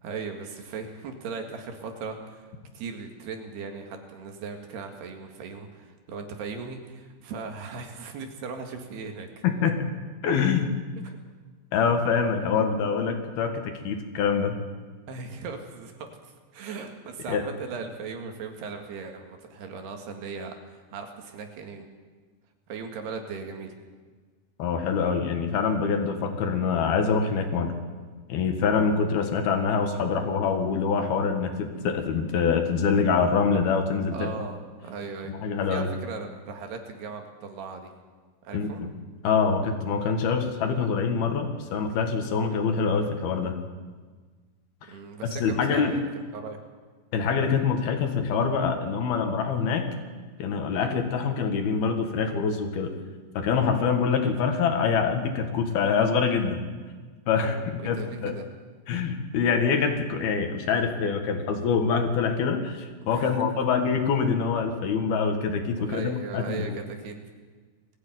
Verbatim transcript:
ايوه بس فاهم طلعت اخر فتره كتير ترند يعني، حتى الناس دايما بتتكلم عن الفيوم الفيوم لو انت فيومي فعايز نفسي اروح اشوف ايه هناك. اه فاهم الحوار ده، اقول لك بتوع كتاكيت الكلام ده. ايوه بالظبط. بس عامة لا، الفيوم الفيوم فعلا فيها مناطق حلوة، انا اصلا ليا اعرف ناس هناك يعني. الفيوم كبلد جميل. اه حلو قوي يعني، فعلا بجد بفكر ان انا عايز اروح هناك مره. يعني فعلا من كتر ما سمعت عنها واصحابي راحوها، واللي هو حوار انك تت- تت- تتزلج على الرمل ده وتنزل تركب، اه ايوه ايوه. حاجه حلوه وفي على قوي. فكرة رحلات الجامعة بتطلعها دي، عارفهم. م- اه ما كنت ما كانش عارف، اصحابي كانوا طالعين مره بس انا ما طلعتش، بس هم كانوا بيقولوا حلو قوي في الحوار ده. مم، بس بس هي كام الحاجه ساعة يعني، كام ساعة رايح. الحاجه اللي كانت مضحكه في الحوار بقى ان هم لما راحوا هناك كانوا الاكل بتاعهم كانوا جايبين برضو فراخ ورز وكده، فكانوا حرفيا بيقول لك الفرخه هي قد الكتكوت فعلا، هي صغيره جدا. وايه ده ليه فكانت كده؟ يعني هي كانت كو- يعني مش عارف هي كان حظهم بقى طلع كده. فهو كان الموضوع بقى جاي كوميدي ان هو الفيوم بقى والكتاكيت وكده، ايوه ايوه كانت اكيد.